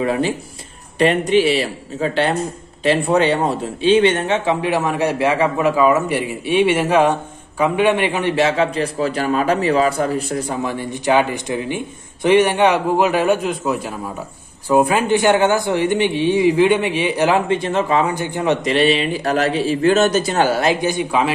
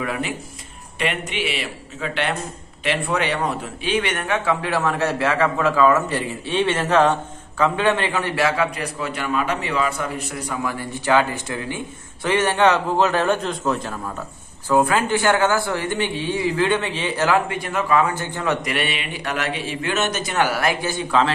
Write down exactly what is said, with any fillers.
చూడండి ten three AM ఇక time ten four AM అవుతుంది. ఈ విధంగా కంప్లీట్ గా మనకి బ్యాకప్ కూడా కావడం జరిగింది. ఈ విధంగా కంప్లీట్ గా మీరు ఇక్కడ నుంచి బ్యాకప్ చేసుకోవచ్చు అనమాట మీ వాట్సాప్ హిస్టరీ సంబంధించి చాట్ హిస్టరీని. సో ఈ విధంగా గూగుల్ డ్రైవ్ లో చూసుకోవచ్చు అనమాట. సో ఫ్రెండ్స్ చూశారు కదా. సో ఇది మీకు ఈ వీడియో మీకు ఎలా అనిపించిందో కామెంట్ సెక్షన్ లో తెలియజేయండి. అలాగే ఈ వీడియో తెచ్చిన లైక్ చేసి కామెంట్